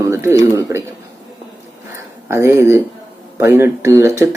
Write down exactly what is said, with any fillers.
வந்துட்டு இவங்களுக்கு கிடைக்கும். அதே இது பதினெட்டு லட்சத்து